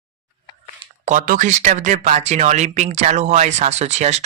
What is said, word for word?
কত খ্রিস্টাব্দে প্রাচীন অলিম্পিক চালু হয়? সাতশো ছিয়াশি